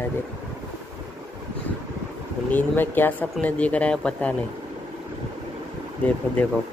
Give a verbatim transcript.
देखो नींद में क्या सपने दिख रहा है पता नहीं। देखो देखो